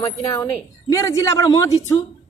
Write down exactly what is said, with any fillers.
किन आउने मेरो जिल्लाबाट म जित्छु